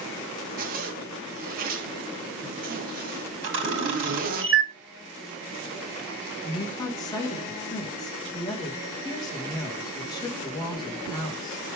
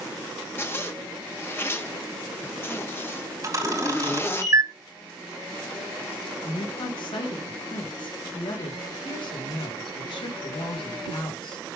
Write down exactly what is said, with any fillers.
New front siding, prints, threaded, piercing nails will chip the walls of the house.